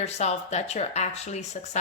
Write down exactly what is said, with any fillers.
yourself that you're actually successful.